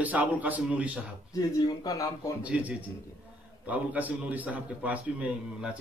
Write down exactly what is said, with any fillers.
जैसे अबुल कासिम नूरी साहब, जी जी उनका नाम कौन? जी जी जी तो अबुल कासिम नूरी साहब के पास भी मैं नाची